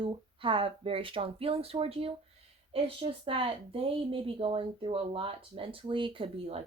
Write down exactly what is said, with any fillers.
have very strong feelings towards you. It's just that they may be going through a lot mentally. Could be like